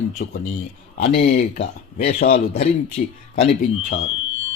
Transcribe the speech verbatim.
ఉంచుకొని అనేక వేషాలు ధరించి కనిపించారు.